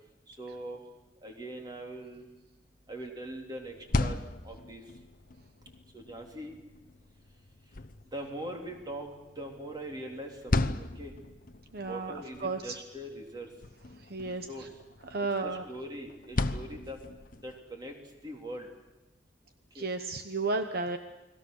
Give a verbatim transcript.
So again i will i will tell the next part of this. So Jhansi, the more we talk, the more I realize something. Okay, Yeah, water of isn't course. just a resource, Yes. so it's a Uh, story, a story that that connects the world. Okay, yes, you are correct.